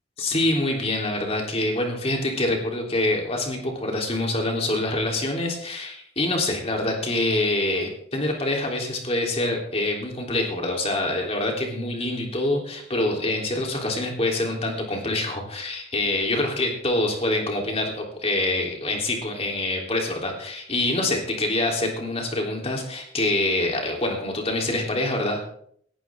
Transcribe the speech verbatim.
Sí, muy bien, la verdad que, bueno, fíjate que recuerdo que hace muy poco, ¿verdad? Estuvimos hablando sobre las relaciones y no sé, la verdad que tener pareja a veces puede ser eh, muy complejo, ¿verdad? O sea, la verdad que es muy lindo y todo, pero en ciertas ocasiones puede ser un tanto complejo. Eh, yo creo que todos pueden como opinar eh, en sí con- eh, por eso, ¿verdad? Y no sé, te quería hacer como unas preguntas que, eh, bueno, como tú también eres pareja, ¿verdad?